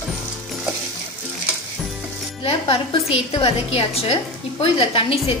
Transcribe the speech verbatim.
இதில் பருப்பு சேர்த்து வதக்கியாச்சு. இப்போ இதில் தண்ணி சேர்த்து